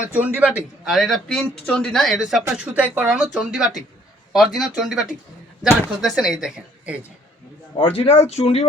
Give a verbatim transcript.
Chandi batik, আর এটা print Chandi না, এটা হচ্ছে আপনার সুতায় করানো Chandi batik, original Chandi batik যারা খুঁজতেছেন এই দেখেন, এই যে অরিজিনাল চন্ডী